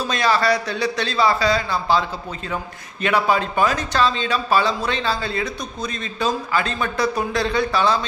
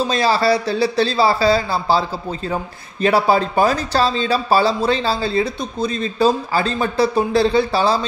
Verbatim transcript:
முழுமையாக தெள்ள தெளிவாக நாம் பார்க்க போகிறோம். எடப்பாடி பழனிசாமியிடம் பல முறை நாங்கள் எடுத்து கூறிவிட்டோம். அடிமட்ட தொண்டர்கள் தலைமை